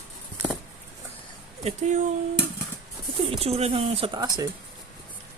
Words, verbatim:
Ito yung ito yung itsura ng sa taas eh.